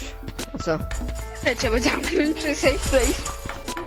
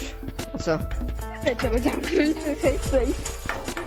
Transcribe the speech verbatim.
Co? Trzeba będzie włączyć safe place.